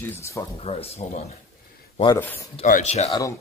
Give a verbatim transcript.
Jesus fucking Christ, hold on. Why the f- Alright, chat, I don't